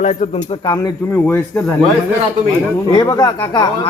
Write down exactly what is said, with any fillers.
तुमचं काम नाही, तुम्ही वयस्कर झाले हे बघा काका.